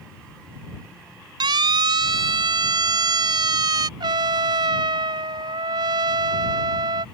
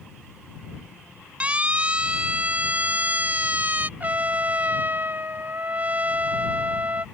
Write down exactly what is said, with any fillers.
(no speech)